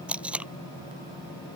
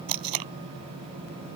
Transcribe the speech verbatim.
(no speech)